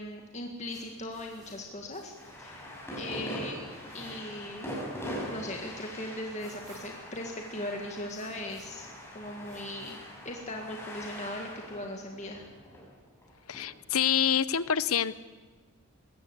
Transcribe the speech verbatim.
implícito en muchas cosas. Eh, y no sé, yo creo que desde esa perspectiva religiosa es como muy, está muy condicionado a lo que tú hagas en vida. Sí, cien por ciento.